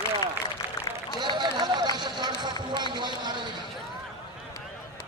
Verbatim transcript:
Yeah.